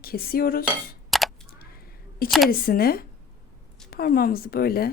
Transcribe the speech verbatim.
kesiyoruz. İçerisine parmağımızı böyle